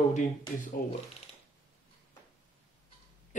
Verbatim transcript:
Coding is over.